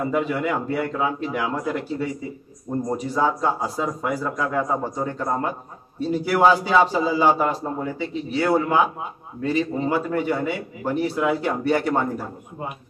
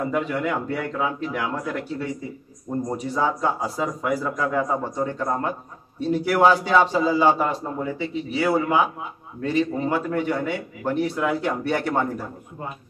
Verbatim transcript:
अंदर जो है ना अंबिया इकराम की नियामतें रखी गई थी, उन मोजिजात का असर फैज रखा गया था बतौर करामत। इनके वास्ते आप सल्लल्लाहु अलैहि वसल्लम बोले थे कि ये उलमा मेरी उम्मत में जो है ना बनी इसराइल के अंबिया के मानिंद है।